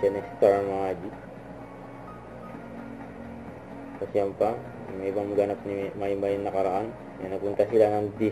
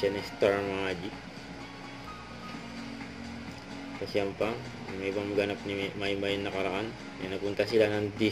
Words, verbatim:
jenis Dharma Haji. Kasi yan pa, may ibang ganap ni may may nakaraan. May napunta sila ng